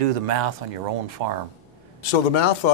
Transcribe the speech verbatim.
do the math on your own farm. So the math